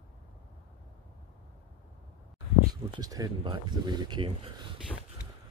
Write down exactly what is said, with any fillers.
So we're just heading back the way we came.